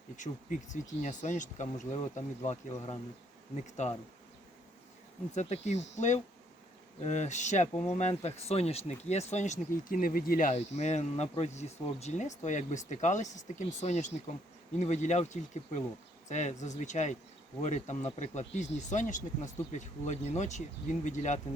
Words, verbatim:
Якщо в пік цвітіння соняшника, можливо, там і два кілограми нектару. Ну, це такий вплив. Ще по моментах соняшник. Є соняшники, які не виділяють. Ми на протязі свого бджільництва якби стикалися з таким соняшником, він виділяв тільки пилок. Це зазвичай говорить, там, наприклад, пізній соняшник, наступлять холодні ночі, він виділяти не